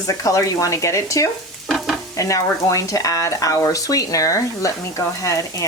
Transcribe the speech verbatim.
the color you want to get it to. And now we're going to add our sweetener. Let me go ahead